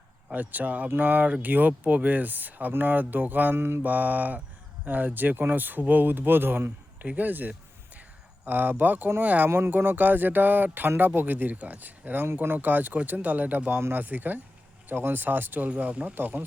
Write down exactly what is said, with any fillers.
আচ্ছা, আপনার গৃহপ্রবেশ, আপনার দোকান বা যে কোনো শুভ উদ্বোধন, ঠিক আছে, বা কোনো এমন কোনো কাজ যেটা ঠান্ডা প্রকৃতির কাজ, এরকম কোনো কাজ করছেন তাহলে এটা বাম নাসিকায় যখন শ্বাস চলবে আপনার তখন